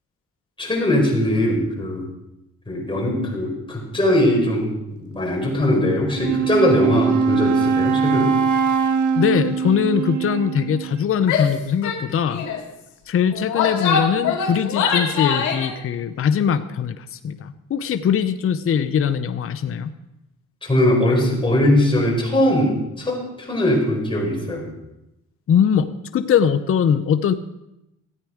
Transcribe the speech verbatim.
최근에 지금 그, 그 연, 그 극장이 좀 많이 안 좋다는데 혹시 극장 가서 영화 본 적 있으세요? 최근에? 네, 저는 극장 되게 자주 가는 편이고 생각보다 제일 최근에 본 Watch out for 거는 the 브리짓 존스의 clementine! 일기 그 마지막 편을 봤습니다. 혹시 브리짓 존스의 일기라는 영화 아시나요? 저는 어렸을, 어린 시절에 처음 첫 편을 본 기억이 있어요. 음, 그때는 어떤 어떤